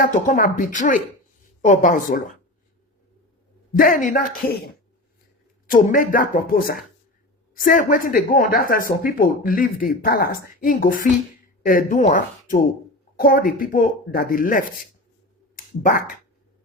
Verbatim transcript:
to come and betray Obanzolo. Then he now came to make that proposal. Say, waiting they go on that time, some people leave the palace in Gofi uh, Douan to call the people that they left back